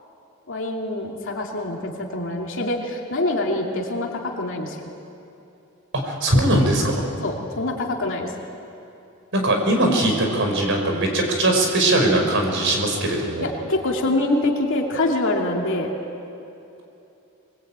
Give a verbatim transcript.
ワイン探すのも手伝ってもらえるし、で、何がいいってそんな高くないんですよ。あ、そうなんですか。そう、そんな高くないです。なんか今聞いた感じ、なんかめちゃくちゃスペシャルな感じしますけれどいや、も。結構庶民的でカジュアルなんで、